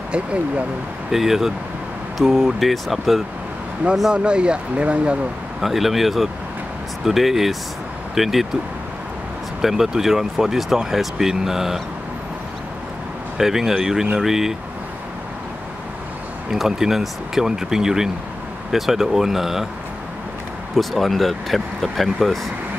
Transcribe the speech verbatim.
eight years old. Eight years old. Two days after. No, no, not yet. Eleven years old. Uh, Eleven years old. Today is twenty-two September two thousand four. This dog has been uh, having a urinary incontinence, keep on dripping urine. That's why the owner puts on the temp the pampers.